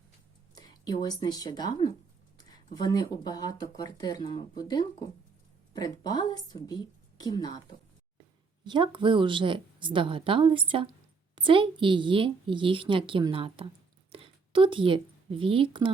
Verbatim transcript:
І ось нещодавно вони у багатоквартирному будинку придбали собі кімнату. Як ви вже здогадалися, це і є їхня кімната. Тут є вікна,